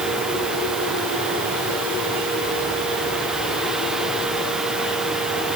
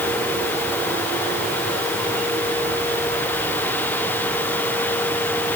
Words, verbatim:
(no speech)